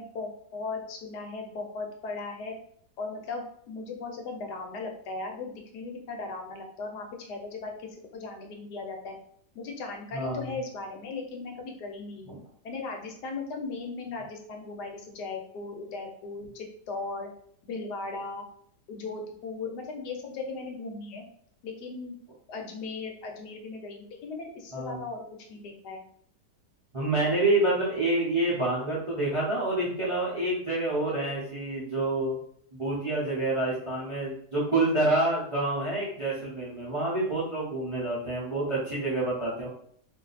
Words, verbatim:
बहुत सुना है, बहुत पढ़ा है और मतलब मुझे बहुत ज़्यादा डरावना लगता है यार, वो दिखने में कितना डरावना लगता है और वहाँ पे छह बजे बाद किसी को तो जाने भी नहीं दिया जाता है। मुझे जानकारी तो है हाँ। इस बारे में लेकिन मैं कभी गई नहीं हूँ। मैंने राजस्थान मतलब मेन मेन राजस्थान घूमा है जैसे जयपुर, उदयपुर, चित्तौड़, भीलवाड़ा, जोधपुर मतलब ये सब जगह मैंने घूमी है। लेकिन अजमेर अजमेर भी मैं गई हूँ लेकिन मैंने इससे ज़्यादा हाँ और कुछ नहीं देखा है। हम- मैंने भी मतलब एक ये बानगढ़ तो देखा था, और इसके अलावा एक जगह और है ऐसी जो भूतिया जगह है राजस्थान में, जो कुलधरा गांव है एक जैसलमेर में, वहां भी बहुत लोग घूमने जाते हैं, बहुत अच्छी जगह बताते हैं।